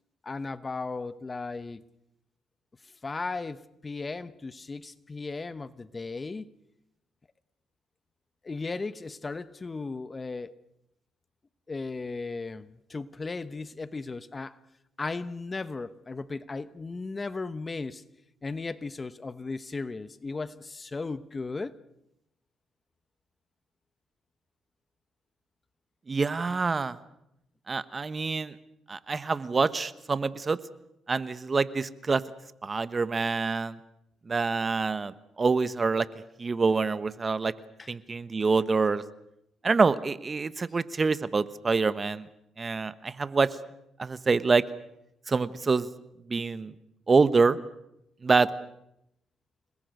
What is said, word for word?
and about like five p m to six p m of the day, Yerix started to uh, uh, to play these episodes. Uh, I never, I repeat, I never missed any episodes of this series. It was so good. Yeah, I, I mean, I I have watched some episodes, and this is like this classic Spider-Man that always are like a hero and always are like thinking the others. I don't know. It, it's a great series about Spider-Man. Uh, I have watched, as I said, like some episodes being older, but